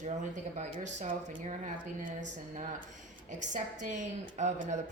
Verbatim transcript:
You only think about yourself and your happiness and not accepting of another